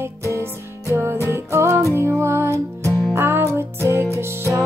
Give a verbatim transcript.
like this. You're the only one I would take a shot.